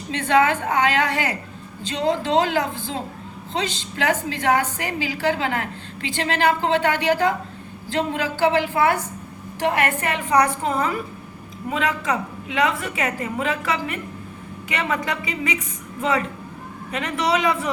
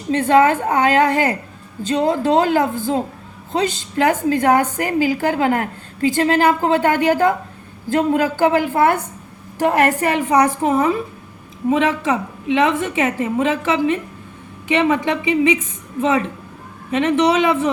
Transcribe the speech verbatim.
मिजाज आया है जो दो लफ्ज़ों खुश प्लस मिजाज से मिलकर बना है। पीछे मैंने आपको बता दिया था जो मुरक्कब अल्फाज, तो ऐसे अल्फाज को हम मुरक्कब लफ्ज़ कहते हैं। मुरक्कब में क्या मतलब कि मिक्स वर्ड, यानी दो लफ्ज़